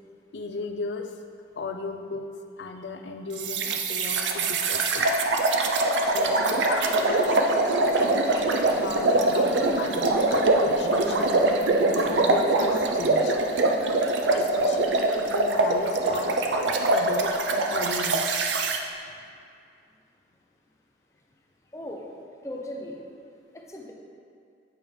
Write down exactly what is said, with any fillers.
E-readers, audiobooks, and the enduring appeal of physical books. There is something intimate about the comfort and relationship that book has changed, especially in the lives of adults and teenagers. Oh, totally. It's a bit